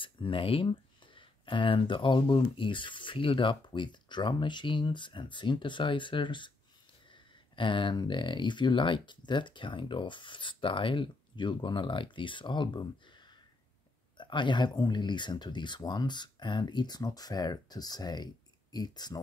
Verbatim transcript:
name, and the album is filled up with drum machines and synthesizers. And uh, if you like that kind of style, you're gonna like this album. I have only listened to this once, and it's not fair to say it's not